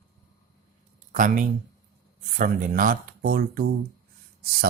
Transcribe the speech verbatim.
coming from the North Pole to